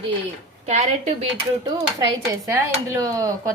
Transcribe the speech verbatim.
ఇది carrot beetroot fry చేసా. ఇందులో